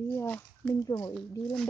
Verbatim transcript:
Thì uh, mình chuẩn bị đi lên